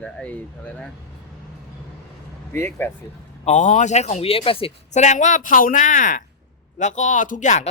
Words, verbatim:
แต่ไอ้อะไรนะ วี เอ็กซ์ แปดสิบอ๋อใช้ของ วี เอ็กซ์ แปดสิบแสดงว่าเพาหน้าแล้วก็ทุกอย่าง